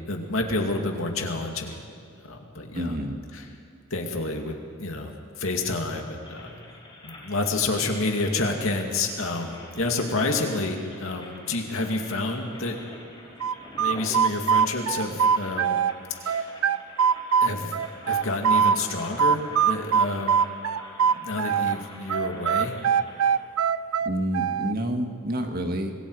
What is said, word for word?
it might be a little bit more challenging. Um, but yeah, Mhm. thankfully with you know FaceTime and uh, lots of social media check-ins. Um, yeah, surprisingly, um, do you, have you found that maybe some of your friendships have um, have have gotten even stronger that, uh, now that you you're away? Mm, no, not really.